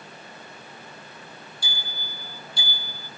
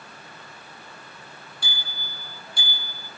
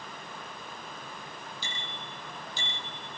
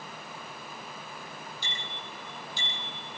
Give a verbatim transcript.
(no speech)